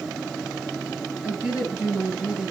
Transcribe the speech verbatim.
I didn't do my duty.